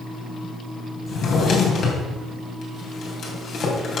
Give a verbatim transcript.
(no speech)